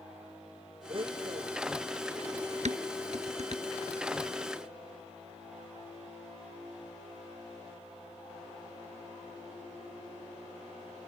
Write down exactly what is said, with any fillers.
(no speech)